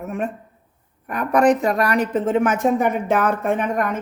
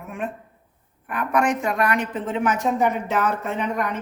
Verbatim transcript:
നമ്മൾ ആ പറയത്തില്ല റാണി പിങ്ക്, ഒരു മജന്താണ് ഡാർക്ക്, അതിനാണ് റാണി